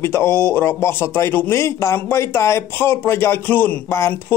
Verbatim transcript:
វីដេអូរបស់ស្ត្រីរូបនេះដើម្បីតែផលប្រយោជន៍ខ្លួនបាន